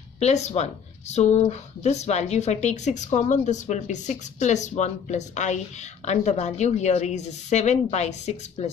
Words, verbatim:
plus one. So this value, if I take six common, this will be six plus one plus I, and the value here is seven by six plus